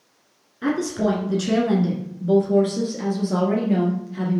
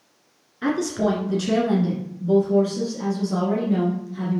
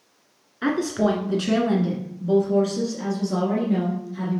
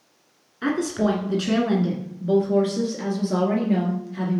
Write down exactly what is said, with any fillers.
At this point, the trail ended, both horses, as was already known, having